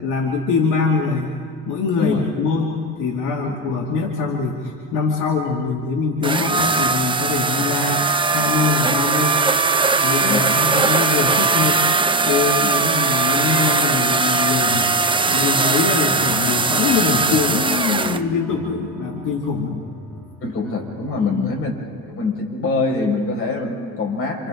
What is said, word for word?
làm cái tim mang rồi mỗi người một môn thì nó là phù hợp nhất. Xong thì năm sau mình thấy mình tiến thì mình có thể tham gia hai mươi và ba mươi liên tục là kinh khủng. Kinh khủng thật. Đúng là mình thấy mình mình bơi thì mình có thể còn mát.